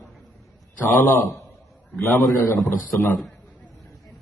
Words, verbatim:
చాలా గ్లామర్ గా కనపడుస్తున్నాడు.